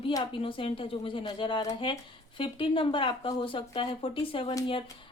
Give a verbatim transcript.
भी आप इनोसेंट है जो मुझे नज़र आ रहा है। फिफ्टीन नंबर आपका हो सकता है फोर्टी सेवन ईयर